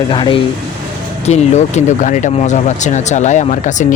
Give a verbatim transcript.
গাড়ি কিনলো কিন্তু গাড়িটা মজা পাচ্ছে না চালায়। আমার কাছে